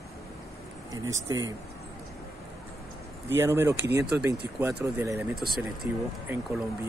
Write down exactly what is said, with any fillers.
en este día número quinientos veinticuatro del elemento selectivo en Colombia.